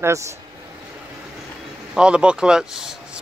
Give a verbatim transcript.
There's all the booklets.